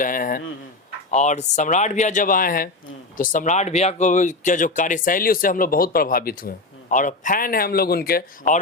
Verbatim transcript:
आए हैं। और सम्राट भैया जब आए हैं तो सम्राट भैया को क्या जो कार्यशैली उससे हम लोग बहुत प्रभावित हुए और फैन है हम लोग उनके। और